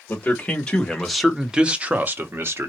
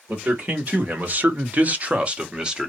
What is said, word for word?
But there came to him a certain distrust of Mister